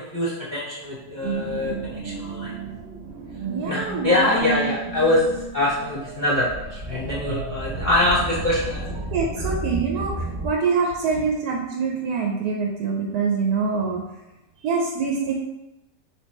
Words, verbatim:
huge attention with uh, connection online. Nah, Yeah, yeah, yeah, yeah. I was asking this another question, and then you'll. Uh, I asked this question. it's okay. You know, what you have said is absolutely, I agree with you because, you know, yes, these things